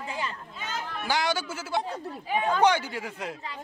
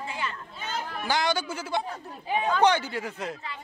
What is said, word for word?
না ওদের পুজো দিব কয় দুটো দিতেছে